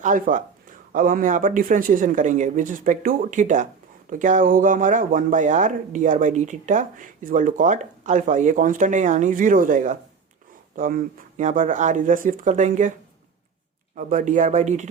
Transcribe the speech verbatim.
Alpha. अब हम यहाँ पर डिफ्रेंशिएशन करेंगे विद रिस्पेक्ट टू थीटा, तो क्या होगा हमारा one by R D R by D theta equal to cot alpha. ये कांस्टेंट है यानी ज़ीरो हो जाएगा, तो हम यहाँ पर आर इधर शिफ्ट कर देंगे। अब D R by D theta